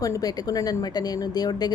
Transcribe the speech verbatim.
కొన్ని పెట్టుకున్నాను అనమాట నేను దేవుడి దగ్గర